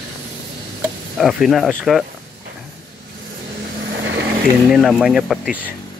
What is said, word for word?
Afina Aska, ini namanya petis.